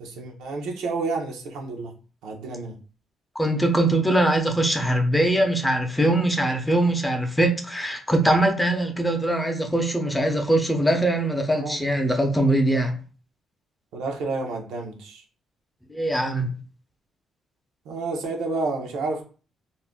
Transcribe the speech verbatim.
بس ما مشيتش قوي يعني، بس الحمد لله عدينا منها. كنت كنت بتقول انا عايز اخش حربيه، مش عارف ايه ومش عارف ايه ومش عارف ايه. كنت عمال تهلل كده وتقول انا عايز اخش ومش عايز اخش، وفي الاخر يعني ما دخلتش، اه، يعني دخلت تمريض يعني. في الاخر ايوه ما قدمتش. ليه يا عم؟ اه ساعتها بقى مش عارف،